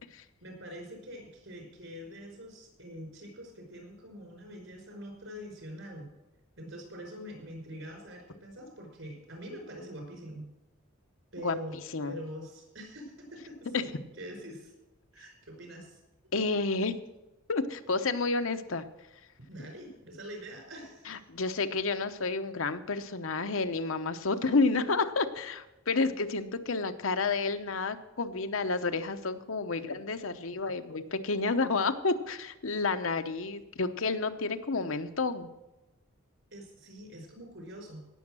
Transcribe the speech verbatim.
Me parece que, que, que es de esos eh, chicos que tienen como una belleza no tradicional. Entonces por eso me, me intrigaba saber qué pensás, porque a mí me parece guapísimo. Pero, Guapísimo. pero vos, sí, ¿qué decís? ¿Qué opinas? Eh, puedo ser muy honesta. Dale, esa es la idea. Yo sé que yo no soy un gran personaje, ni mamazota, ni nada, pero es que siento que en la cara de él nada combina. Las orejas son como muy grandes arriba y muy pequeñas abajo. La nariz, creo que él no tiene como mentón. Es, sí, es como curioso.